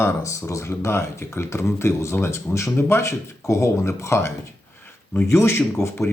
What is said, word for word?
зараз розглядають як альтернативу Зеленському, вони що не бачать, кого вони пхають? Ну, Ющенко в порівнянні